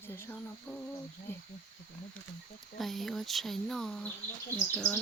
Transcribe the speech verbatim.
จะชอบนะปุ๊บไปอดใช้นออย่าไปว่า